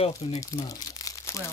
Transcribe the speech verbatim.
twelfth of next month. twelve.